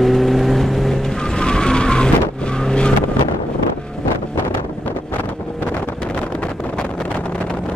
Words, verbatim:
(no speech)